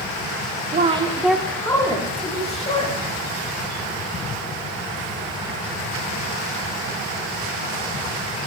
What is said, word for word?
Why, they're colors, to be sure.